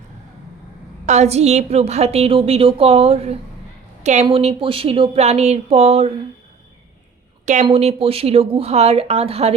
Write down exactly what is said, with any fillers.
আজি এ প্রভাতে রবির কর, কেমনে পশিল প্রাণের পর, কেমনে পশিল গুহার আধারে।